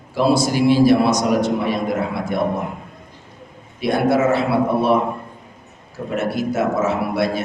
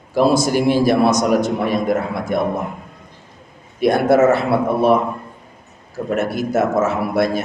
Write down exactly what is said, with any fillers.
Kaum muslimin jamaah salat Jumat yang dirahmati Allah, di antara rahmat Allah kepada kita para hambanya